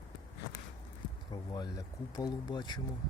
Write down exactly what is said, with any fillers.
Провалля куполу бачимо.